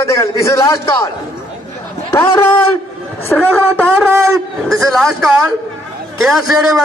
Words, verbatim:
This is last call. Third right. Second right. Third right. This is last call. K R Stadium.